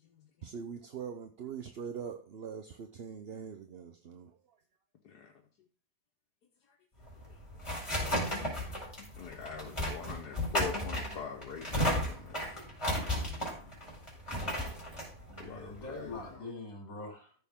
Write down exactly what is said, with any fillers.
See, we twelve and three straight up the last fifteen games against them. Yeah. Like I averaged one hundred four point five rating. Yeah, that's not in, bro.